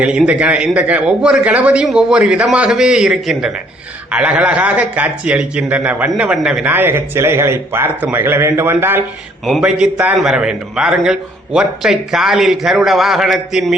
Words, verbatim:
இந்த இந்த ஒவ்வொரு கணபதியும் ஒவ்வொரு விதமாகவே இருக்கின்றன. அழகழகாக காட்சி அளிக்கின்றன. வண்ண வண்ண விநாயக சிலைகளை பார்த்து மகிழ வேண்டுமென்றால் மும்பைக்குத்தான் வர வேண்டும். வாருங்கள். ஒற்றை காலில் கருட வாகனத்தின்